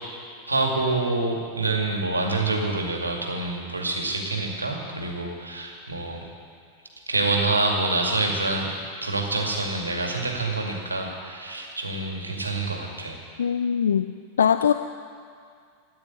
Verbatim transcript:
하고는 뭐 안정적으로 내가 돈 벌 수 있을 테니까. 그리고 뭐 개원하고 나서에 대한 불확정성은 내가 생각한 거니까 좀 괜찮은 것 같아. 음, 나도